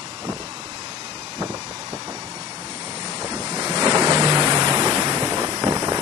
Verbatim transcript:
(no speech)